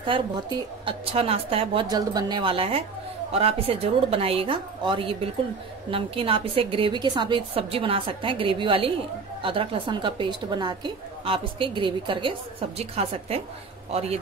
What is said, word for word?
बहुत ही अच्छा नाश्ता है, बहुत जल्द बनने वाला है और आप इसे जरूर बनाइएगा। और ये बिल्कुल नमकीन, आप इसे ग्रेवी के साथ भी सब्जी बना सकते हैं, ग्रेवी वाली। अदरक लहसुन का पेस्ट बना के आप इसके ग्रेवी करके सब्जी खा सकते हैं। और ये